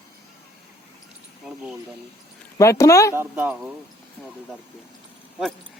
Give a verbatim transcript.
ਹੁਣ ਬੋਲਦਾ ਨਹੀਂ ਬੈਠਣਾ ਡਰਦਾ ਉਹ ਉਹਦੇ ਡਰ ਕੇ ਓਏ